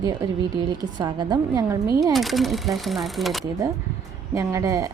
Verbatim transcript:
ഒരു വീഡിയോയിലേക്ക് സ്വാഗതം. ഞങ്ങൾ മെയിനായിട്ടും ഇപ്രാവശ്യം നാട്ടിലെത്തിയത് ഞങ്ങളുടെ